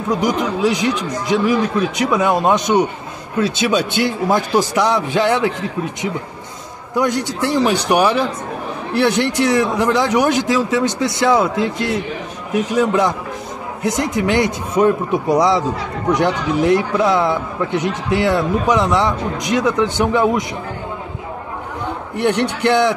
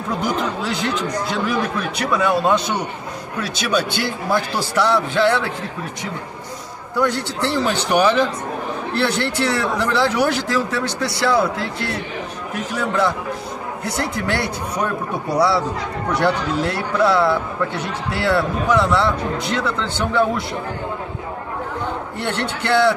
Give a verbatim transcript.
Um produto legítimo, genuíno de Curitiba, né? O nosso Curitiba Tea, o mate tostado, já é daqui de Curitiba. Então a gente tem uma história e a gente, na verdade, hoje tem um tema especial, eu tenho que, tenho que lembrar. Recentemente foi protocolado um projeto de lei para que a gente tenha no Paraná o Dia da Tradição Gaúcha. E a gente quer